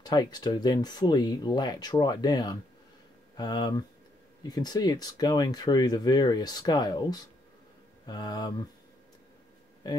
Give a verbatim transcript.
takes to then fully latch right down. Um, you can see it's going through the various scales, um,